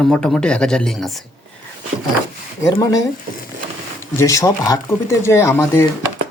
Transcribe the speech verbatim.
মোটামুটি এক হাজার লিঙ্ক আছে। এর মানে যে সব হার্ড কপিতে যে আমাদের